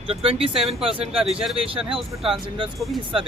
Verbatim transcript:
जो सत्ताईस परसेंट का रिजर्वेशन है उसमें ट्रांसजेंडर्स को भी हिस्सा